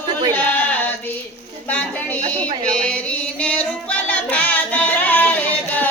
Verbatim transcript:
બાંધણી પહેરીને રૂપલ